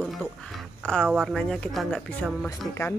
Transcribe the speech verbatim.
untuk uh, warnanya kita nggak bisa memastikan.